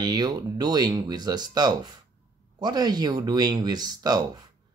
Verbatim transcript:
you doing with the stove? What are you doing with stove?